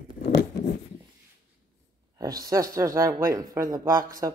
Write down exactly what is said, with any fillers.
Her sisters are waiting for the box up.